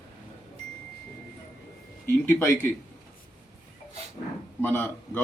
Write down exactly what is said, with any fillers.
ఇంటిపైకి మన